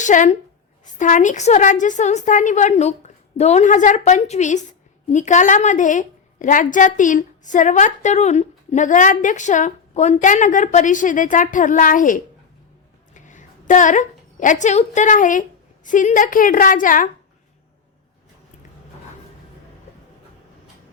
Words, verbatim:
स्थानिक स्वराज्य संस्था निवडणूक दोन हजार पंचवीस निकालामध्ये राज्यातील सर्वात तरुण नगराध्यक्ष कोणत्या नगर परिषदेचा ठरला आहे? तर याचे उत्तर आहे सिंदखेड राजा